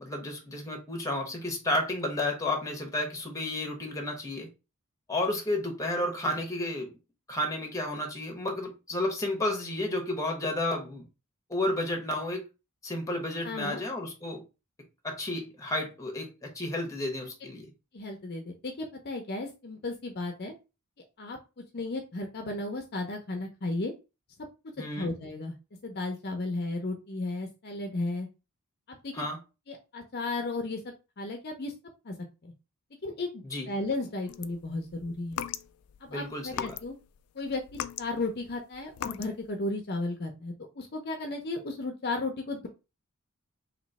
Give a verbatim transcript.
मतलब जिस जैसे मैं पूछ रहा हूँ आपसे कि स्टार्टिंग बंदा है तो आपने जैसे बताया कि सुबह ये रूटीन करना चाहिए और उसके दोपहर और खाने की खाने में क्या होना चाहिए? मतलब मतलब सिंपल सी चीज़ें जो कि बहुत ज़्यादा ओवर बजट ना हो, एक सिंपल बजट हाँ, में आ हाँ। जाए और उसको एक अच्छी हाइट एक अच्छी हेल्थ दे दें उसके एक लिए। हेल्थ दे दे। देखिए पता है क्या है सिंपल सी बात है कि आप कुछ नहीं है घर का बना हुआ सादा खाना खाइए, सब कुछ अच्छा हो हुँ, जाएगा। जैसे दाल-चावल है, रोटी है, सैलेड है। आप देखिए हाँ, ये अचार और ये सब हालाँकि आप ये सब खा सकते हैं, लेकिन एक जी, बैलेंस डाइट होनी बहुत ज़रूरी है। अब आप बिल्कुल मैं सही बात। कहती हूँ, कोई व्यक्ति चार रोटी खाता है और भर के कटोरी चावल खाता है, तो उसको क्या करना चाहिए उस रो चार रोटी को